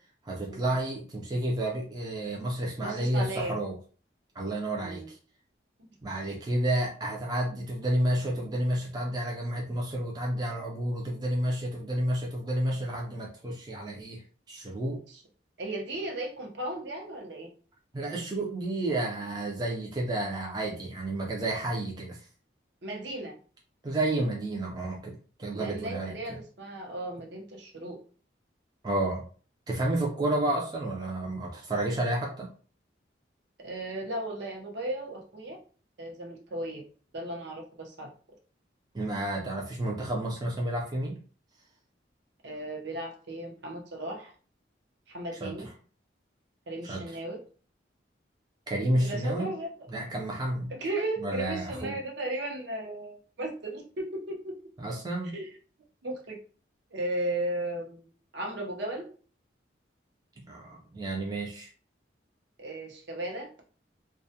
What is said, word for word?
هتطلعي تمسكي طريق آه، مصر مصر اسماعيلية اسماعيلية. الصحراوي. الله ينور مم. عليكي. بعد كده هتعدي، تفضلي ماشية تفضلي ماشية، تعدي على جامعة مصر وتعدي على العبور، وتفضلي ماشية تفضلي ماشية تفضلي ماشية لحد ما تخشي على ايه، الشروق. هي دي زي كومباوند يعني ولا ايه؟ لا الشروق دي آه، زي كده عادي يعني، مكان زي حي كده. مدينة. زي مدينة اه كده تقدري لان هي تقولي عليه تقريبا كده. اسمها اه مدينة الشروق. اه. تفهمي في الكورة بقى أصلا ولا ما بتتفرجيش عليها حتى؟ أه لا والله، انا بابايا واخويا آه، زملكاوية، ده اللي انا اعرفه بس على الكورة. ما تعرفيش منتخب مصر مثلا بيلعب في مين؟ أه بيلعب في محمد صلاح، محمد شاطر. هاني، كريم شاطر. الشناوي. كريم ايه ده شاطر الشناوي. بجد. لا كان محمد. كريم كريم ولا الشناوي أخوه. ده تقريبا آه، ممثل. أصلا. مخرج. أه عمرو ابو جبل. آه، يعني ماشي. أه شيكابالا.